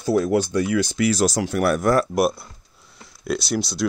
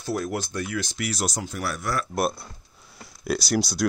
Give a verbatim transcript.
thought it was the U S Bs or something like that, but it seems to do